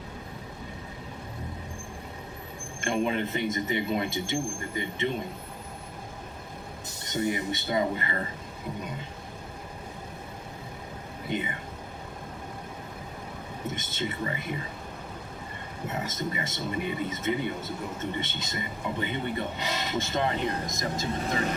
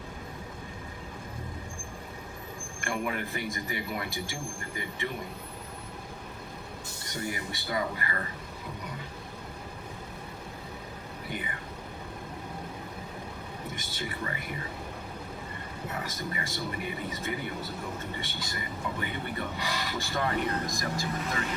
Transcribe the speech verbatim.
And one of the things that they're going to do, that they're doing. So yeah, we start with her. Hold on. Yeah. This chick right here. Wow, I still got so many of these videos to go through that she sent. Oh, but here we go. We'll start here, September thirtieth.